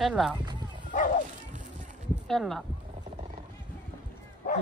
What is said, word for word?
Ella. Ella.